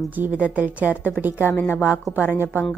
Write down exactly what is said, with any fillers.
ജീവിതത്തിൽ ചേർത്ത് പിടിക്കാമെന്ന വാക്കു പറഞ്ഞ പങ്കാളി